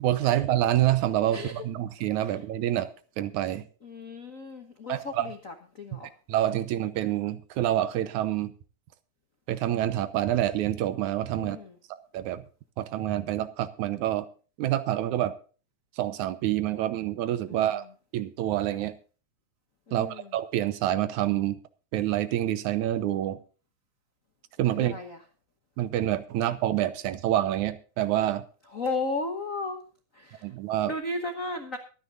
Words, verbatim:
work life balance เนี่ยนะสำหรับเราถือว่ามันโอเคนะ แบบไม่ได้หนักเกินไป อืม อุ๊ไม่ ย โชคเรา ดีจัง จริงเหรอ? เราอะจริง ๆ มันเป็น คือเราอะเคยทำ เคยทำงานถาปัตย์นั่นแหละ เรียนจบมาก็ทำงาน อืม ส แต่แบบพอทำงานไปสักพักมันก็ ไม่สักพัก มันก็แบบ สองสาม ปี มันก็ มันก็รู้สึกว่า อืม อิ่มตัว อะไรเงี้ย อืเราก็เลยลองเปม ลี่ยนสายมาทำเป็น Lighting Designer ดู คือทมันก็ำอยัะง ไรอะ? มันเป็นแบบนักออกแบบแสงสว่าง อะไรเงี้ย แบบว่า โอ้โฮ! เหมือนกับว่า ดูดีจังอะ นัก